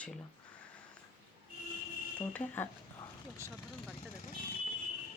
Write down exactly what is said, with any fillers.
ছিল তো উঠে সাধারণ বাড়িটা দেখো